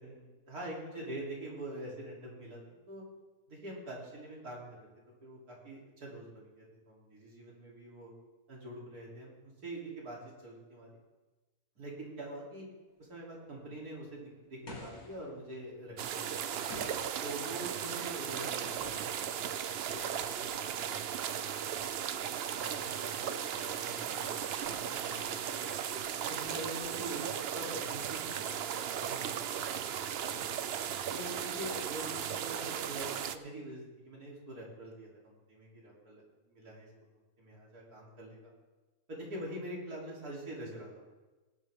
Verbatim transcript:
हाँ, एक मुझे रे देखिए वो ऐसे रैंडम मिला था, तो देखिए हम कार्यशैली में काम कर रहे थे, तो फिर वो काफ़ी अच्छा दोस्त बन गया था, तो हम निजी जीवन में भी वो अ, जुड़ रहे थे हम, उससे ही देखिए बातचीत चल रही थी हमारी। लेकिन क्या हुआ कि कुछ समय बाद कंपनी ने उसे दे देखिए निकाल दिया और मुझे रखा ही रखा। तो वो उस समय मुझे बहुत ज़्यादा बुरा लगा कि यार मैं इतना अच्छा काम कर रहा था और मुझे निकाल दिया और कंपनी ने मुझे रखा ही नहीं। तो मेरे को भी थोड़ा-सा गिल्टी फ़ील होने लगा उस समय। तो देखिए वो उसका जो हुआ वो मेरी वज़ह से थी कि मैंने उसको रेफ़रल दिया था कंपनी में कि रेफ़रल मिला है इसको कंपनी में आ जा काम कर लेगा। पर देखिए वही मेरे खिलाफ जो साजिशें रच रहा था वो।